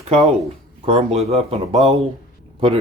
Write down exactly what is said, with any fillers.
cold. Crumble it up in a bowl,